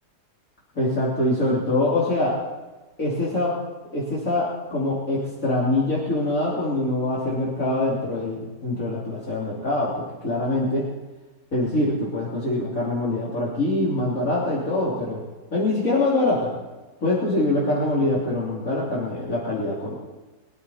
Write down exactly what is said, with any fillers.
Exacto, y sobre todo, o sea, es esa, es esa como extra milla que uno da cuando uno va a hacer mercado dentro de, dentro de la plaza de mercado, porque claramente, es decir, tú puedes conseguir la carne molida por aquí, más barata y todo, pero pues, ni siquiera más barata. Puedes conseguir la carne molida, pero nunca la carne, la calidad como.